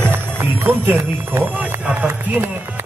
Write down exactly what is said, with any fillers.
Il conte Enrico appartiene